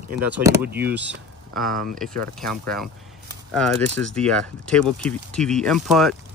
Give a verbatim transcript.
and that's what you would use um, if you're at a campground. Uh, this is the, uh, the table T V input.